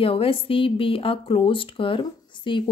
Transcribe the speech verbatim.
दिया हुआ है C be a closed curve, C